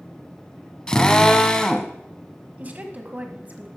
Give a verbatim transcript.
Instruct accordance with